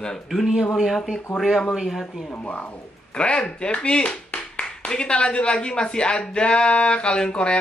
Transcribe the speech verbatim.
Dunia melihatnya, Korea melihatnya. Wow, keren, Cepi. Ini kita lanjut lagi, masih ada kalung Korea